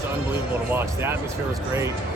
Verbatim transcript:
It's unbelievable to watch. The atmosphere was great.